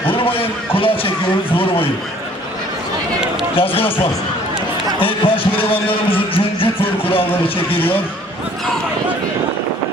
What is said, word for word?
Vurmayın, kulağa çekiyoruz, vurmayın. Yazgın Osman. Evet, baş pehlivanlarımızın üçüncü tur kuralları çekiliyor.